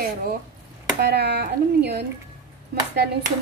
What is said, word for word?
Pero, para, alam mo yun, mas lalong